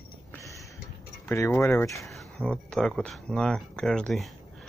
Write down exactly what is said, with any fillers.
приваривать вот так вот на каждый